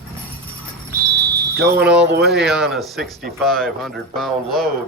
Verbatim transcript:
Going all the way on a sixty-five hundred pound load.